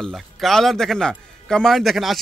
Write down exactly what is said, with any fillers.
Colour দেখেন না, command দেখেন।